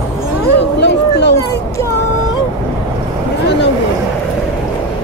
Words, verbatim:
Close, close.